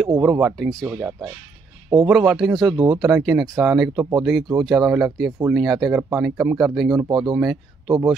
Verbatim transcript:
Over watering से हो जाता है। ओवर वाटरिंग से दो तरह के नुकसान, एक तो पौधे की ग्रोथ ज़्यादा होने लगती है, फूल नहीं आते। अगर पानी कम कर देंगे उन पौधों में तो वो